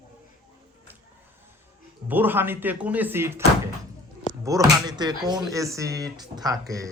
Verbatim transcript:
বুরহানিতে কোন অ্যাসিড থাকে? বুরহানিতে কোন অ্যাসিড থাকে?